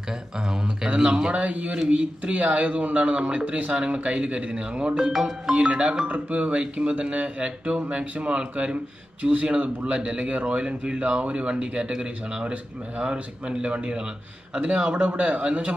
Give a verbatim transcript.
നമ്മുടെ ഈ ഒരു വി ത്രീ ആയതുകൊണ്ടാണ് നമ്മൾ ഇത്രയും സാധനങ്ങൾ കയ്യിൽ കരുതുന്നത്. അങ്ങോട്ട് ഇപ്പം ഈ ലഡാക്ക് ട്രിപ്പ് വയ്ക്കുമ്പോൾ തന്നെ ഏറ്റവും മാക്സിമം ആൾക്കാരും ചൂസ് ചെയ്യണത് ബുള്ളറ്റ് അല്ലെങ്കിൽ റോയൽ എൻഫീൽഡ് ആ ഒരു വണ്ടി കാറ്റഗറീസാണ്, ആ ഒരു ആ ഒരു സെഗ്മെന്റിലെ വണ്ടികളാണ്. അതിൽ അവിടെ ഇവിടെ എന്ന് വെച്ചാൽ